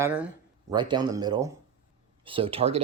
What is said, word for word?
pattern right down the middle. So target